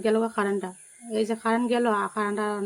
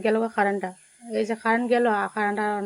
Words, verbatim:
গেল কারেন্টটা, এই যে কারেন্ট গেল, কারেন্টটা